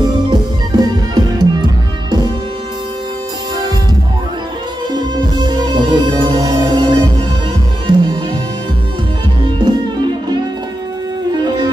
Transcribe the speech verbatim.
(no speech)